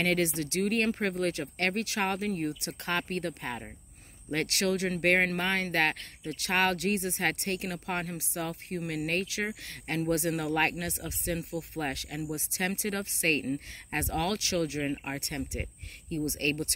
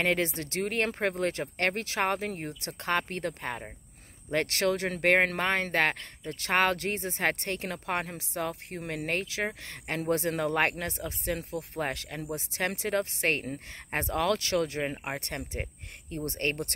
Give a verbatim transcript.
and it is the duty and privilege of every child and youth to copy the pattern. Let children bear in mind that the child Jesus had taken upon himself human nature and was in the likeness of sinful flesh and was tempted of Satan as all children are tempted. He was able to